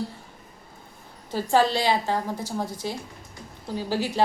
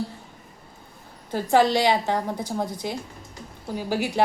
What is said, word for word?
तर चाललंय आता. मग त्याच्यामध्येच कुणी बघितलं